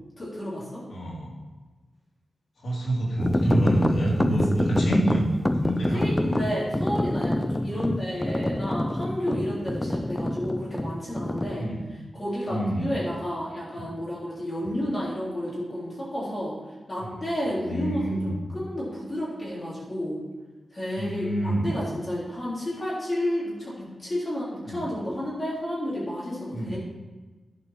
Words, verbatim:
드 들어봤어? 어. 가수가 못 들어봤는데 뭐 약간 체인이야? 그런 데가? 체인인데 서울이나 약간 좀 이런 데나 판교 이런 데도 시작돼가지고 그렇게 많진 않은데 음. 거기가 음. 우유에다가 약간 뭐라 그러지 연유나 이런 거를 조금 섞어서 라떼 우유 맛을 음. 조금 더 부드럽게 해가지고 되게 라떼가 음. 진짜 한 칠, 팔, 칠, 육 천 원, 칠천 원, 육천 원 음. 정도 하는데 사람들이 맛있어서 되게 음.